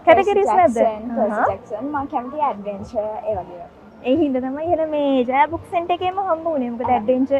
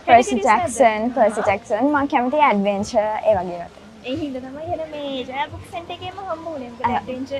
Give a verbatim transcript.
Percy Jackson, Percy Jackson මම කැමති adventure ඒ වගේ ඒවා. ඒ හින්දා තමයි එහෙනම් මේ ජය බුක් සෙන්ටර් එකේම හම්බ වුණේ. මොකද ඇඩ්වෙන්චර්